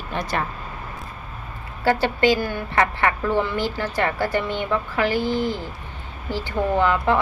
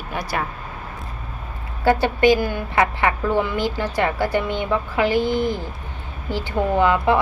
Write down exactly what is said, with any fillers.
เนาะจ้ะก็จะเป็นผัดผักรวมมิตรเนาะจ้ะก็จะมีบรอกโคลีมีถั่ว